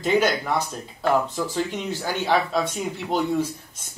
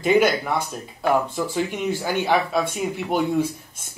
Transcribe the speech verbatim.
data agnostic. Um, so, so you can use any, I've, I've seen people use